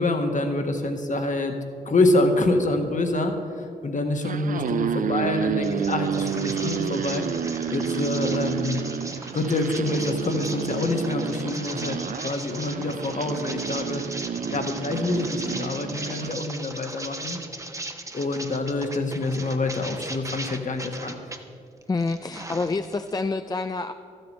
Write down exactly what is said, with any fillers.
Ja, und dann wird das Fenster halt größer und größer und größer und dann ist schon 'ne Stunde vorbei und dann denke ich: „Ah, jetzt ist schon 'ne Stunde vorbei. Jetzt, äh, ähm, wird der bestimmt gleich was kommen, das gibt's ja auch nicht mehr.“ Und das schiebt mich halt quasi immer wieder voraus, weil ich sage: „Ja, aber gleich muss ich nicht mehr arbeiten, dann kann ich ja auch nicht mehr weitermachen.“ Und dadurch, dass ich mir das immer weiter aufschiebe, fange ich halt gar nicht erst an. Mhm. Aber wie ist das denn mit deiner